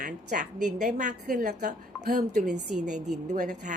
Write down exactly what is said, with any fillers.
จากดินได้มากขึ้นแล้วก็เพิ่มจุลินทรีย์ในดินด้วยนะคะ